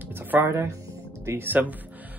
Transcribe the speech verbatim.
It's a Friday, the seventh